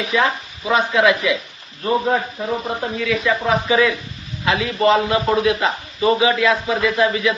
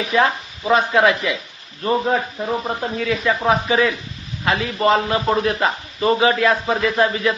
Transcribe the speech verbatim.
रेषा क्रॉस करायची आहे. जो गट सर्वप्रथम ही रेषा क्रॉस करेल खाली बॉल न पडू देता तो गट या स्पर्धेचा विजेता.